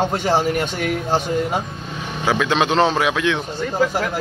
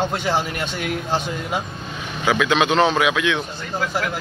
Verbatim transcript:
Oficial, ni así, así, ¿no? Repíteme tu nombre y apellido. Sí,